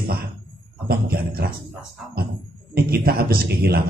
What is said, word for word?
apa hujan keras keras aman. Ini kita habis kehilangan